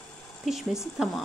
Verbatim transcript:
pişmesi tamam.